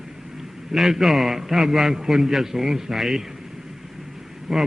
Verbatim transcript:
แล้วก็ถ้าบางคนจะสงสัยว่า